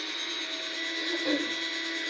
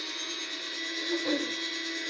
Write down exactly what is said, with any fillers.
(no speech)